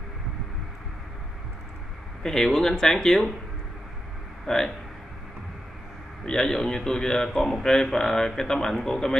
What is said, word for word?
cái hiệu ứng ánh sáng chiếu. Đấy. Giả dụ như tôi có một cái và cái tấm ảnh của cái máy